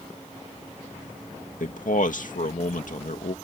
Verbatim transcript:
They paused for a moment on their opening.